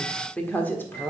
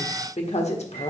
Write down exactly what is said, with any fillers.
because it's